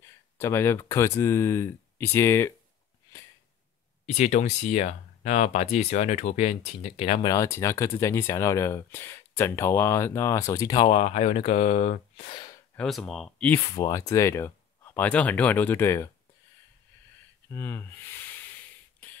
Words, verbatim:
再不然就克制一些一些东西啊，那把自己喜欢的图片请给他们，然后请他克制在你想要的枕头啊、那手机套啊，还有那个还有什么衣服啊之类的，反正很多很多就对了。嗯，